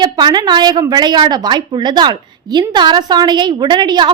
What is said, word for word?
பணநாயகம் விளையாட வாய்ப்புள்ளதால் இந்த அரசாணையை உடனடியாக